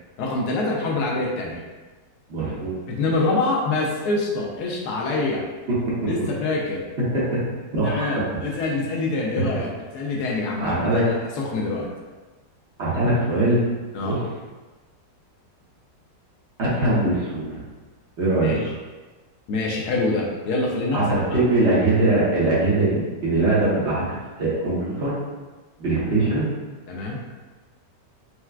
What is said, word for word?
رقم ثلاثة الحرب العالمية الثانية. بتنام الرابعة بس قشطة قشطة عليا لسه فاكر. تمام اسألني اسألني تاني ايه رأيك؟ اسألني تاني يا عم انا سخن دلوقتي. هسألك سؤال اه أسهل من السؤال. ايه رأيك؟ ماشي حلو ده يلا خلينا نحسن. هتجيب الأجهزة الأجهزة اللي لازم بتاعت كمبيوتر بلاي ستيشن. تمام